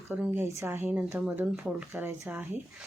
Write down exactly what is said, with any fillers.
करून घ्यायचं आहे, नंतर मधून फोल्ड करायचं आहे